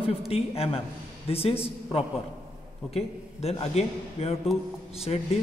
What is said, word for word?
fifty millimeters. This is proper. Okay, then again we have to set this